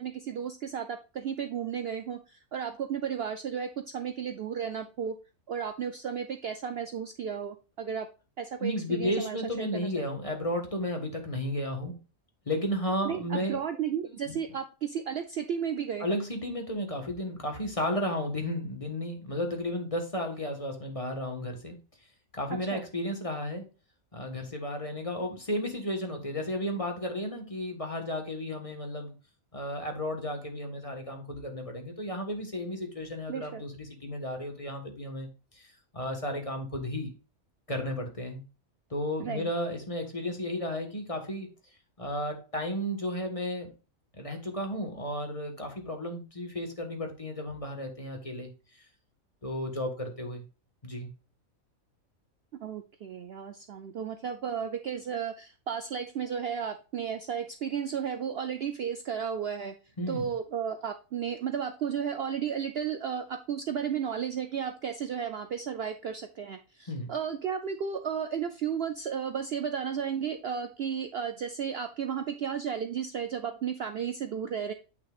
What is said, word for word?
में किसी दोस्त के साथ आप कहीं पे घूमने गए हों और आपको अपने परिवार से जो है कुछ समय के लिए दूर रहना हो और आपने उस समय पे कैसा महसूस किया हो? अगर आप ऐसा कोई नहीं, एक्सपीरियंस विदेश हमारे में साथ तो मैं शेयर करना नहीं गया चाहें। हूँ, अब्रॉड तो मैं अभी तक नहीं गया हूँ। लेकिन हाँ, नहीं, मैं अब्रॉड नहीं, जैसे आप किसी अलग सिटी में भी गए अलग हों। सिटी में तो मैं काफ़ी दिन काफ़ी साल रहा हूँ, दिन दिन नहीं मतलब तकरीबन दस साल के आस-पास मैं बाहर रहा हूँ घर से। काफ़ी मेरा अच्छा, एक्सपीरियंस रहा है अ, घर से बाहर रहने का और सेम ही सिचुएशन होती है। जैसे अभी हम बात कर रहे हैं ना कि बाहर जाके भी हमें मतलब अ, अब्रॉड जाके भी हमें सारे काम खुद करने पड़ेंगे, तो यहाँ पे भी सेम ही सिचुएशन है। अगर आप बेशक। दूसरी सिटी में जा रहे हो तो यहाँ पे भी हमें अ, सारे काम खुद ही करने पड़ते हैं। तो राइट, मेरा इसमें एक्सपीरियंस यही रहा है कि काफ़ी अ, टाइम जो है मैं रह चुका हूँ और काफ़ी प्रॉब्लम्स भी फेस करनी पड़ती हैं जब हम बाहर रहते हैं अकेले, तो जॉब करते हुए। जी। Okay, awesome. तो मतलब बिकॉज़ पास्ट लाइफ में जो है आपने ऐसा एक्सपीरियंस जो है वो ऑलरेडी फेस करा हुआ है। तो हुँ। अ, आपने मतलब आपको जो है ऑलरेडी अ लिटिल अ, आपको उसके बारे में नॉलेज है कि आप कैसे जो है वहाँ पे सर्वाइव कर सकते हैं। हुँ। अ, क्या आप मेरे को अ, इन अ फ्यू मंथ्स अ, बस ये बताना चाहेंगे अ, कि अ, जैसे आपके वहाँ पे क्या चैलेंजेस रहे जब आप अपनी फैमिली से दूर रह रहे